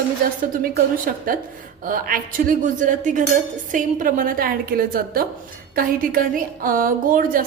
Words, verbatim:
कमी जास्त तुम्ही करू शकतात. ॲक्च्युली गुजराती घरात सेम प्रमाणात ॲड केलं जातं. काही ठिकाणी गोड जास्त